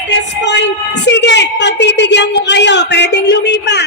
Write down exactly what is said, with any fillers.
At this point, sige, pagbibigyan ko kayo, pwedeng lumipat.